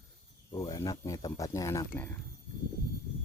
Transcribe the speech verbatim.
Oh enak nih tempatnya, enak nih.